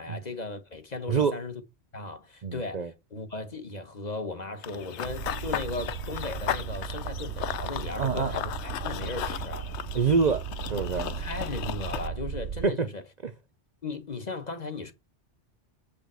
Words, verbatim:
呀，这个每天都是热，三十度以上。嗯，对，对，我这也和我妈说，我说就那个东北的那个酸菜炖粉条子，你要是炖嗯嗯，太多，孩子没人吃啊。热是不是？太热了，就是真的就是你你像刚才你说。